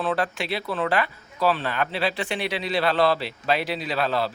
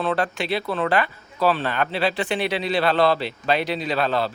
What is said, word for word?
কোনোটার থেকে কোনোটা কম না। আপনি ভাবতেছেন এটা নিলে ভালো হবে বা এটা নিলে ভালো হবে।